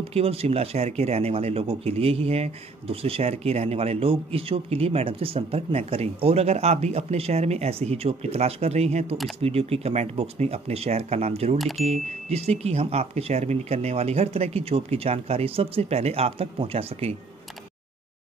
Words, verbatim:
केवल शिमला शहर के रहने वाले लोगों के लिए ही है। दूसरे शहर के रहने वाले लोग इस जॉब के लिए मैडम से संपर्क न करें। और अगर आप भी अपने शहर में ऐसी ही जॉब की तलाश कर रहे हैं तो इस वीडियो के कमेंट बॉक्स में अपने शहर का नाम जरूर लिखिए, जिससे कि हम आपके शहर में निकलने वाली हर तरह की जॉब की जानकारी सबसे पहले आप तक पहुंचा सके।